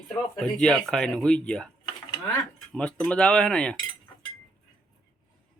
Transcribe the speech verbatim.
ભજીયા ખાઈને હુઈ ગયા. મસ્ત મજા આવે છે ને અહીંયા.